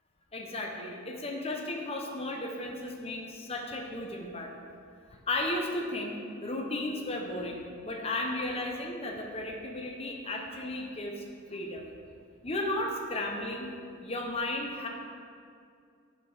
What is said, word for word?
Exactly. It's interesting how small differences make such a huge impact. I used to think routines were boring, but I'm realizing that the predictability actually gives freedom. You're not scrambling, your mind